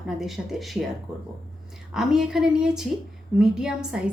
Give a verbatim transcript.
আপনাদের সাথে শেয়ার করব। আমি এখানে নিয়েছি মিডিয়াম সাইজ